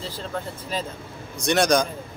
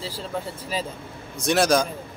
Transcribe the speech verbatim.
দেশের বাসা ঝিনাইদহ। ঝিনাইদহ।